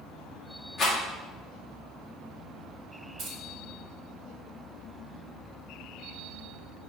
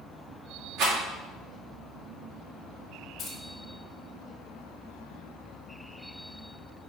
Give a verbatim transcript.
(no speech)